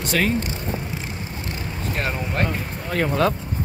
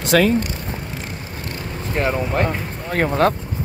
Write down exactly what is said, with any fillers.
Sim. Acho que era um, vai? Ah, olha, mas